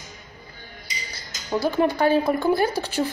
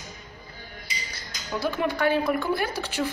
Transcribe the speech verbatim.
ودرك ما بقى لي نقول لكم غير داك تشوف